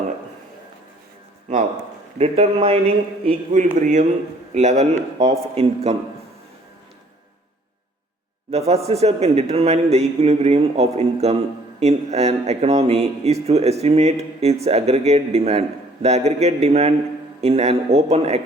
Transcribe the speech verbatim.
Now, determining equilibrium level of income. The first step in determining the equilibrium of income in an economy is to estimate its aggregate demand. The aggregate demand in an open economy